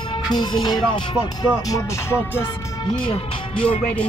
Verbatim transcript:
Cruising it all fucked up, motherfuckers. Yeah, you already